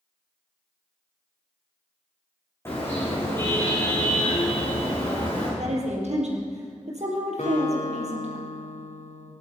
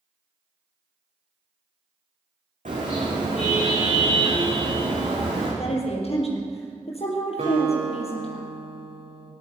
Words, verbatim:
That is the intention, but somehow it fails with me sometimes.